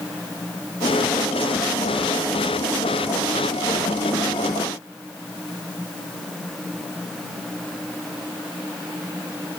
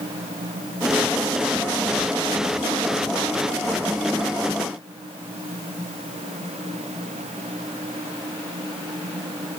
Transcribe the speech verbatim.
(no speech)